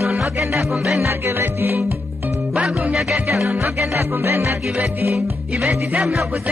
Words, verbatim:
no kenda kumbena kibeti. Bagumya kete no kenda kumbena kibeti. Ibeti demno